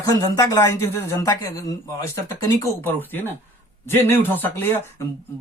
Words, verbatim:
अखन जनता के लड़ाई जनता के स्तर तक कनिको ऊपर उठती है ना, जे नहीं उठा सकले